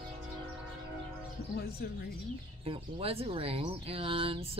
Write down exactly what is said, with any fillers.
It was a ring. It was a ring, and so